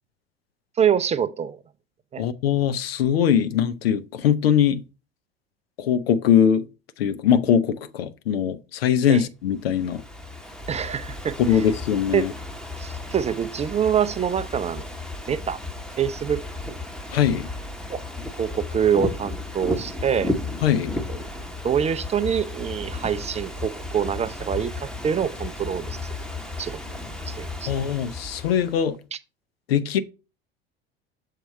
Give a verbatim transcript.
そういうお仕事なんですよね。ああ、すごい、なんていうか、ほんとに広告というか、ま、広告かの最前線ええ。みたいなところですよね。で、そうですね、で、自分はその中のあの、メタ、Facebookはい。の広告を担当して、はい。えっと、どういう人に、い配信、広告を流せばいいかっていうのをコントロールする仕事をしていました。ああ、それができ